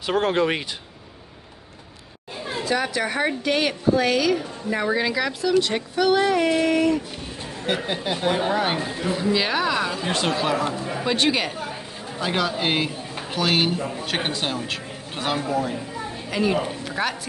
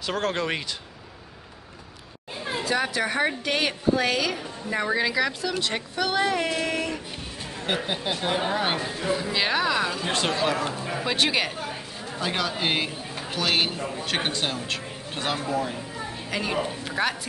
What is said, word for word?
So we're gonna go eat. So after a hard day at play, now we're gonna grab some Chick-fil-A. Ryan. Yeah. You're so clever. What'd you get? I got a plain chicken sandwich because I'm boring. And you forgot to